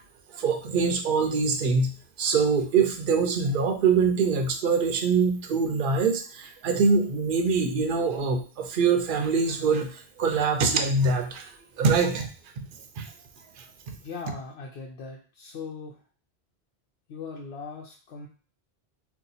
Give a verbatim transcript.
for against all these things. So if there was a law preventing exploitation through lies, I think maybe you know uh, a few families would collapse like that, right? Yeah, I get that. So your laws come